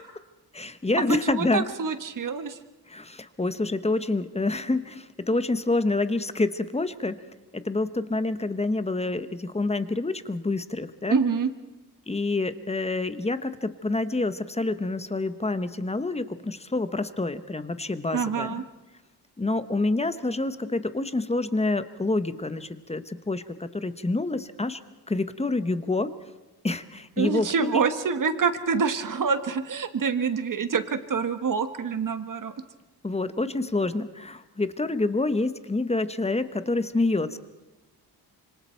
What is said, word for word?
А Я за, почему так да. случилось? Ой, слушай, это очень, э, это очень сложная логическая цепочка. Это был в тот момент, когда не было этих онлайн-переводчиков быстрых, да. Мгм. И э, я как-то понадеялась абсолютно на свою память и на логику, потому что слово простое, прям вообще Ага. базовое. Но у меня сложилась какая-то очень сложная логика, значит, э, цепочка, которая тянулась аж к Виктору Гюго и его Ничего книге. себе, как ты дошла до, до медведя, который волк или наоборот. Вот, очень сложно. У Виктора Гюго есть книга «Человек, который смеется».